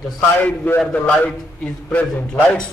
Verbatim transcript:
the side where the light is present. Light